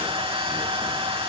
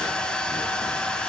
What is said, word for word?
(no speech)